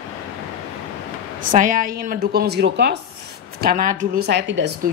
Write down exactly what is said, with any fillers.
Saya ingin mendukung zero cost karena dulu saya tidak setuju